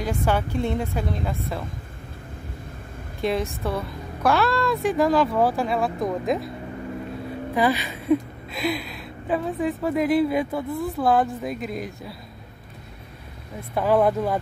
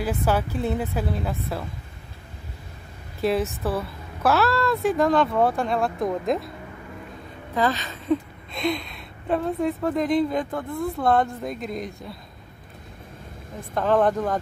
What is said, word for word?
Olha só que linda essa iluminação. Que eu estou quase dando a volta nela toda, tá? Para vocês poderem ver todos os lados da igreja. Eu estava lá do lado